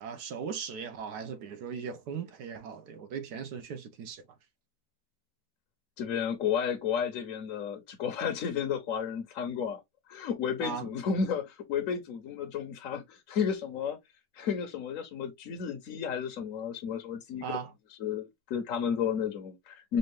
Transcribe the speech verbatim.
啊熟食也好，还是比如说一些烘焙也好，对我对甜食确实挺喜欢。这边国外国外这边的国外这边的华人餐馆，违背祖宗的、啊、违背祖宗的中餐，那个什么那个什么叫什么橘子鸡还是什么什么什么鸡，啊、就是就是他们做的那种。